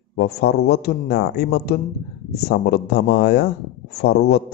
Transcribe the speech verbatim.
വ ഫർവത്തുൻ നാഇമത്തുൻ, സമൃദ്ധമായ ഫർവത്ത്,